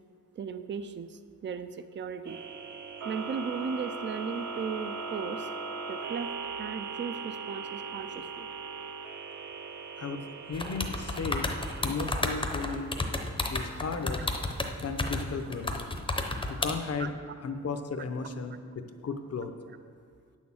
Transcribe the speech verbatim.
their impatience, their insecurity. Mental grooming is learning to pause, reflect, and choose responses consciously. I would even say emotional healing is harder than physical growth. You can't hide unprocessed emotion with good clothes.